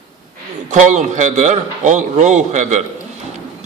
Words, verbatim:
column header or row header.